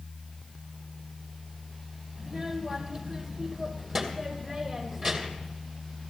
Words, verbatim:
No one could pick up their players.